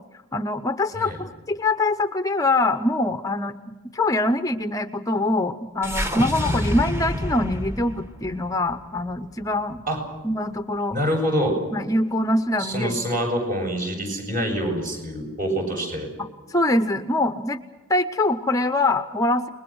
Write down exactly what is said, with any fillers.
あの、私の個人的な対策では、もう、あの、今日やらなきゃいけないことを、あの、スマホのこうリマインダー機能に入れておくっていうのが、あの、一番、あ、今のところ、なるほまあ、ど。有効な手段で、そのスマートフォンをいじりすぎないようにする方法として。そうです。もう絶対今日これは終わらせ